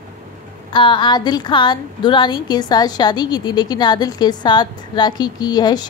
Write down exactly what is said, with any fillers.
आदिल खान दुरानी के साथ शादी की थी, लेकिन आदिल के साथ राखी की यह